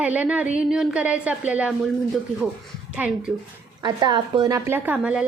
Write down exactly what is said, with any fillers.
राहिलं ना रियुनियन करायचं आपल्याला. अमोल म्हणतो की हो थँक्यू. आता आपण आपल्या कामाला